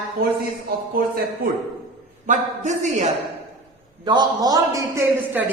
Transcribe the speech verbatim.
force is of course a pull. But this year, the more detailed study